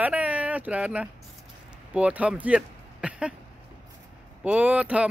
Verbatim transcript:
นะจรานะปวดทอมเจียดปวดทอม